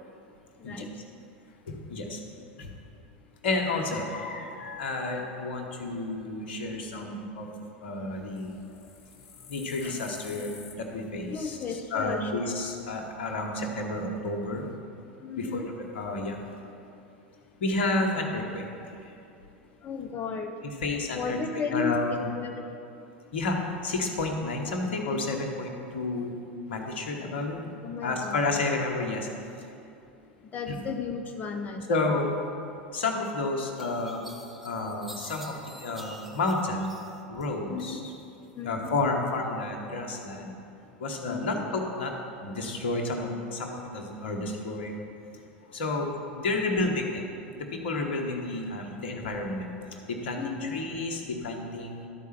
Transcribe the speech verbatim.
right? Yes. Yes. And also, I want to share some of uh, the nature disaster that we Okay, face uh, sure. this uh, around September, October, before November. Uh, yeah, we have an earthquake. Oh God. We face an Was it earthquake very around, significant? yeah, six point nine something or seven point two magnitude about it. Oh my As far God. as I remember, yes. That's a huge one, I think. So some of those, uh, uh, some of the uh, mountain roads, uh, farm, farmland, grassland was uh, not to- not destroyed. Some of some of them are destroyed. So they're rebuilding it. The people rebuilding the um, the environment. They planting trees. They planting